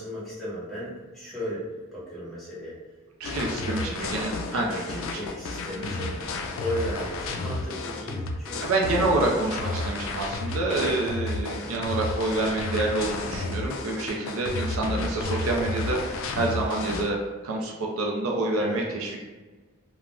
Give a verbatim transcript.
Sırmak istemem. Ben şöyle bakıyorum meseleye. Türkiye sistemi yani ancak Türkiye sistemi. Öyle mantıklı değil. Ben genel olarak konuşmak istemiştim aslında. Ee, genel olarak oy vermenin değerli olduğunu düşünüyorum. Ve bir şekilde insanlar mesela sosyal medyada her zaman ya da kamu spotlarında oy vermeye teşvik